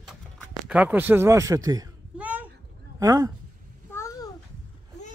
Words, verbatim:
Kako se zvaše ti? Ne. A?